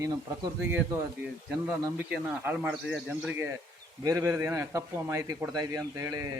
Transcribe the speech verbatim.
ನೀನು ಪ್ರಕೃತಿಗೆ ಅಥವಾ ಜನರ ನಂಬಿಕೆಯನ್ನು ಹಾಳು ಮಾಡ್ತಿದ್ಯಾ, ಜನರಿಗೆ ಬೇರೆ ಬೇರೆ ಏನೋ ತಪ್ಪು ಮಾಹಿತಿ ಕೊಡ್ತಾ ಇದೆಯಾ ಅಂತ ಹೇಳಿ